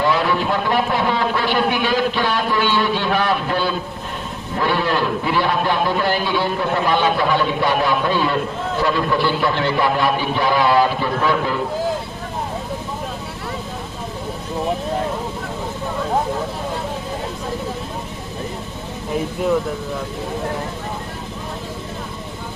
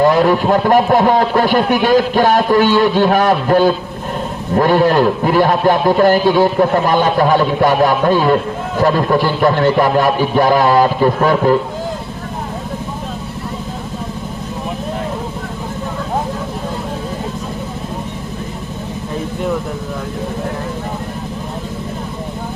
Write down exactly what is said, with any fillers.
और इस मरतबा बहुत कोशिश की गेंद किनारे से हुई है। जी हाँ, बिल्कुल फिर यहाँ से आप देख रहे हैं कि गेंद को संभालना चाहा लेकिन कामयाब नहीं है। चौबीस को तीन करने में कामयाब ग्यारह आठ के स्कोर पे। ऐसे होता है।